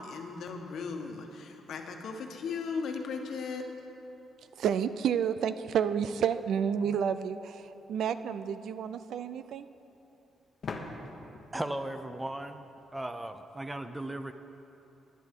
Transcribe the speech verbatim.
in the room. Right back over to you, Lady Bridget. Thank you. Thank you for resetting. We love you. Magnum, did you want to say anything? Hello, everyone. Uh, I got a delivery